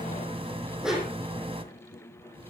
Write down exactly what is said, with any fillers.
(no speech)